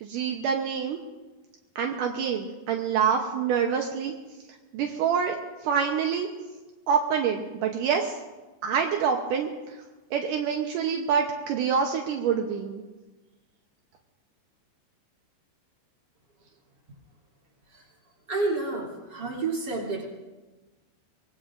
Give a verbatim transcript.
read the name and again and laugh nervously before finally open it. But yes, I did open it eventually, but curiosity would win. I love how you said it.